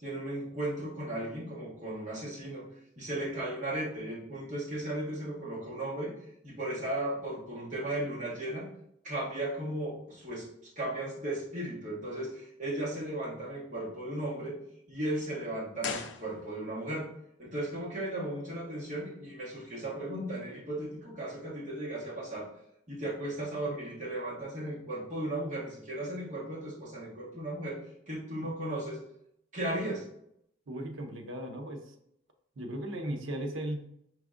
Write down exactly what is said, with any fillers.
tiene un encuentro con alguien, como con un asesino, y se le cae un arete. El punto es que ese arete se lo coloca un hombre y por esa, por, por un tema de luna llena, cambia como su, es- cambian de espíritu. Entonces, ella se levanta en el cuerpo de un hombre y él se levanta en el cuerpo de una mujer. Entonces, como que me llamó mucho la atención y me surgió esa pregunta. En el hipotético caso que a ti te llegase a pasar y te acuestas a dormir y te levantas en el cuerpo de una mujer, ni siquiera es en el cuerpo de tu esposa, en el cuerpo de una mujer que tú no conoces, ¿qué harías? Uy, complicado, ¿no? Pues yo creo que lo inicial es el